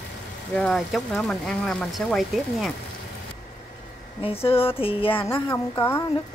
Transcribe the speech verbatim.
Rồi chút nữa mình ăn là mình sẽ quay tiếp nha. Ngày xưa thì nó không có nước